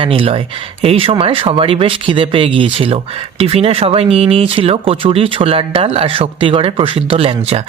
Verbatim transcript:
নিলয়। এই সময় সবারই বেশ খিদে পেয়ে গিয়েছিল। টিফিনে সবাই নিয়ে নিয়েছিল কচুরি, ছোলার ডাল আর শক্তিগড়ের প্রসিদ্ধ ল্যাংচা।